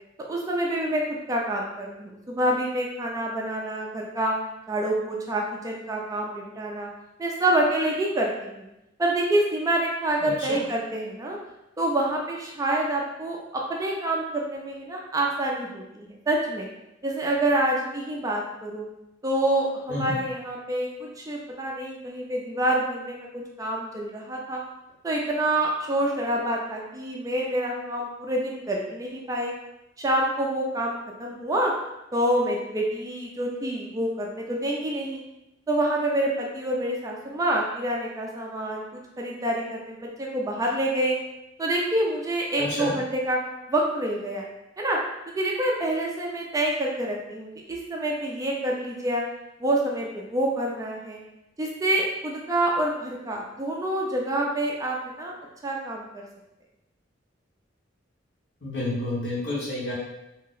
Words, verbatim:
तो उस समय पे भी मैं खुद का काम करती हूँ। सुबह भी मैं खाना बनाना, घर का झाड़ू-पोछा, किचन का काम निपटाना, मैं सब अकेले ही करती हूँ। पर देखिए सीमा रेखा अगर तय अच्छा। करते हैं ना, तो वहाँ पे शायद आपको अपने काम करने में ही ना आसानी होती है, सच में। जैसे अगर आज की ही बात करूँ, तो हुँ, हुँ। हमारे यहाँ पे कुछ पता नहीं कहीं पे दीवार गिरने का कुछ काम चल रहा था, तो इतना शोर-शराबा था कि मैं मेरा काम पूरे दिन कर ही नहीं पाई। शाम को वो काम खत्म हुआ, तो मेरी बेटी जो थी वो करने तो देंगी नहीं। तो वहाँ पे मेरे पति और मेरी सासू माँ किराने का सामान, कुछ खरीदारी करने बच्चे को बाहर ले गए। तो देखिए मुझे एक दो अच्छा। घंटे का वक़्त मिल गया, है ना? क्योंकि देखो ये पहले से मैं तय करके रखती हूँ कि इस समय पे ये कर लीजिए आप, वो समय पे वो करना है। जिससे खुद का और घर का दोनों जगह पे आप है ना अच्छा काम कर सकते हैं। बिल्कुल, बिल्कुल सही कहा।